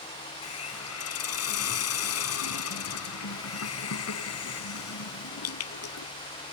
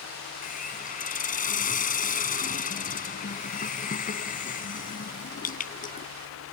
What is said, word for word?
(no speech)